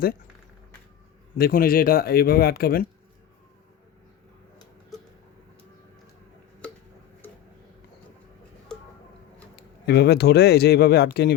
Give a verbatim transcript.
দেখুন এই যে এটা এইভাবে আটকাবেন, এভাবে ধরে এই যে এইভাবে আটকে নিবেন।